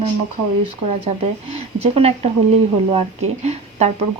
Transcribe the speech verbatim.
মুখাও use করা যাবে, যে কোনো একটা হলেই হলো আর কি। তারপর